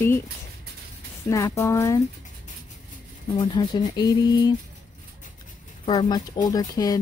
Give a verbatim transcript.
feet, snap-on, one hundred eighty for a much older kid.